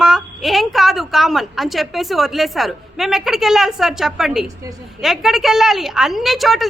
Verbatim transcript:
ఏం కాదు కామన్ అని చెప్పేసి వదిలేశారు. మేము ఎక్కడికి వెళ్ళాలి సార్ చెప్పండి, ఎక్కడికి వెళ్ళాలి? అన్ని చోట్ల